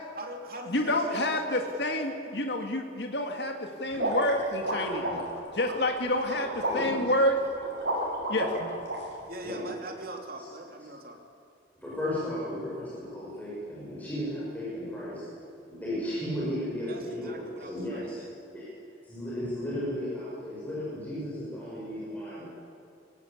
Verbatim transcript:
You don't have the same, you know, you, you don't have the same words in Chinese. Just like you don't have the same words. Yes. Yeah, yeah, let Abiel talk. Let Abiel talk. But first of all, with reference to the whole faith thing, she didn't have faith in Christ. They, she wouldn't even be able to do it. So yes, it's, it's literally, it's literally, Jesus is the only reason why